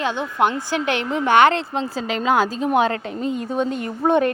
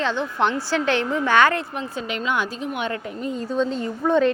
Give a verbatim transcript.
அதுவும் function time marriage function டைம்லாம் அதிகமாக வர டைமு இது வந்து இவ்வளோ ரேட்